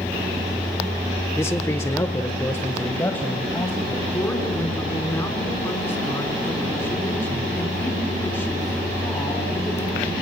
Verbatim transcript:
This increase in output, of course, leads to a reduction in the cost of the core electrical mount from the start of the